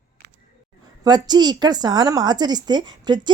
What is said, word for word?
వచ్చి ఇక్కడ స్నానం ఆచరిస్తే ప్రత్యేక